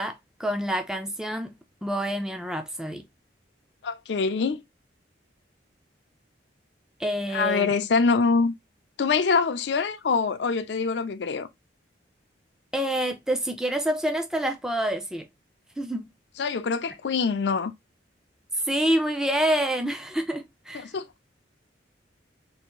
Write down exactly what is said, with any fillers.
con la canción Bohemian Rhapsody. Ok. A ver, Eh, esa no. ¿Tú me dices las opciones o, o yo te digo lo que creo? eh, te- si quieres opciones te las puedo decir. O sea, yo creo que es Queen, ¿no? Sí, muy bien.